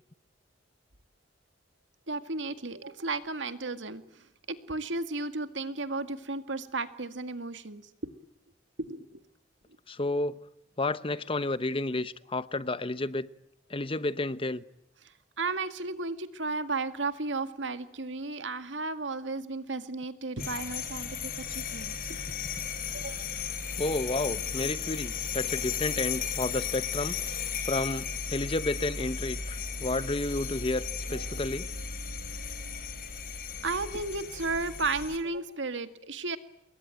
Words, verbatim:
Definitely, it's like a mental gym. It pushes you to think about different perspectives and emotions. So, what's next on your reading list after the Elizabeth Elizabethan tale? I'm actually going to try a biography of Marie Curie. I have always been fascinated by her scientific achievements. Oh wow, Marie Curie. That's a different end of the spectrum from Elizabethan intrigue. What do you want to hear specifically? I think it's her pioneering spirit. She